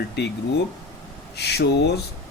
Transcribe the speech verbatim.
group shows